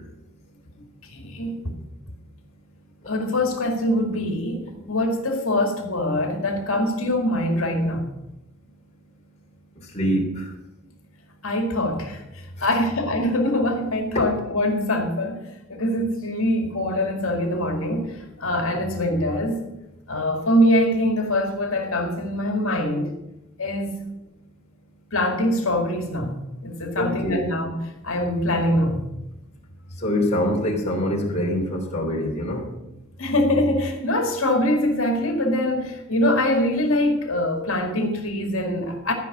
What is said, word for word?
Okay. Uh, the first question would be, what's the first word that comes to your mind right now? Sleep. I thought, I, I don't know why I thought what's answer because it's really cold and it's early in the morning uh, and it's winters. Uh, for me, I think the first word that comes in my mind is planting strawberries now. It's, it's something that Okay. now I'm planning now. So it sounds like someone is craving for strawberries, you know? Not strawberries exactly, but then you know I really like uh, planting trees and I